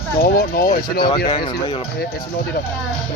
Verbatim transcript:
No, no, ese no va a tirar. Ese no va a tirar.